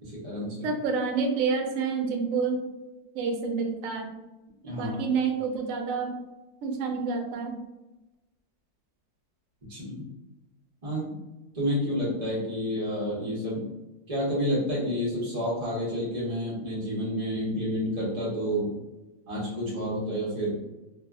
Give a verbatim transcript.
इसी कारण से। सब पुराने प्लेयर्स हैं जिनको यही सब मिलता है, बाकी हाँ। नए को तो ज्यादा पूछा नहीं जाता है। अच्छा। हाँ। तुम्हें क्यों लगता है कि अ, ये सब, क्या कभी लगता है कि ये सब शौक आगे चल के मैं अपने जीवन में इम्प्लीमेंट करता तो आज कुछ और होता, या फिर